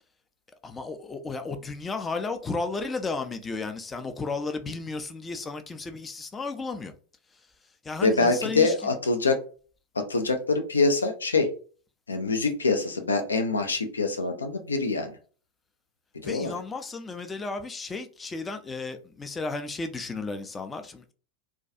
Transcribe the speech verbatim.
Ama o, o, o dünya hala o kurallarıyla devam ediyor yani. Sen o kuralları bilmiyorsun diye sana kimse bir istisna uygulamıyor. Yani hani Ve belki de ilişkin... atılacak atılacakları piyasa şey yani müzik piyasası. Ben en vahşi piyasalardan da biri yani. Bir Ve inanmazsın Mehmet Ali abi şey şeyden e, mesela hani şey düşünürler insanlar. Şimdi